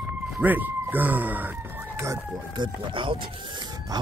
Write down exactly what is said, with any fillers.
Ready. Good boy, good boy, good boy. Out.